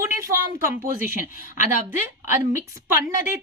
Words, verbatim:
uniform composition, அதாவது அது mix பண்ணதே